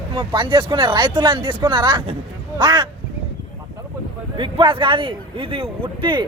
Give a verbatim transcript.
పని చేసుకునే రైతులను తీసుకున్నారా? బిగ్ బాస్ కాదు ఇది, ఉట్టి